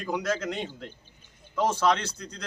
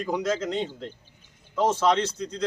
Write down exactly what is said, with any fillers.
ਹੁੰਦੇ ਆ ਕਿ ਨਹੀਂ ਹੁੰਦੇ, ਤਾਂ ਉਹ ਸਾਰੀ ਸਥਿਤੀ ਦੇ